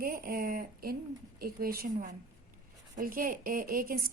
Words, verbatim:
in equation one. Okay, a, a can